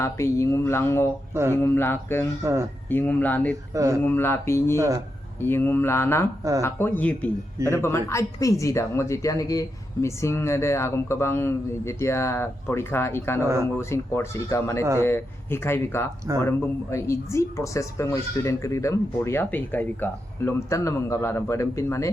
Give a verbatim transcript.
Api ingum lango, ingum lakeng, ingum lanit, ingum lapinyi, ingum lanang, aku yipi. Ada paman api jida. Ngo jetia niki missing ada agum kabang jetia porikha ikan orang ngurusin course ika mana te hikai bika. Orang bum easy proses pengo student keridam boria pe hikai bika. Lomtan na menggabla ram padam pin mana